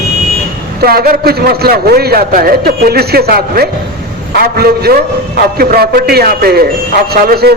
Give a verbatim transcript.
तो अगर कुछ मसला हो ही जाता है तो पुलिस के साथ में आप लोग जो आपकी प्रॉपर्टी यहाँ पे है, आप सालों से